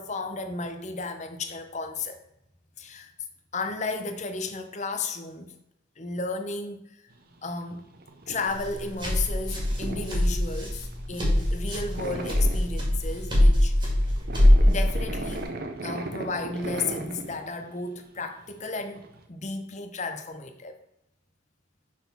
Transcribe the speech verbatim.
profound and multidimensional concept. Unlike the traditional classrooms, learning um, travel immerses individuals in real world experiences, which definitely um, provide lessons that are both practical and deeply transformative.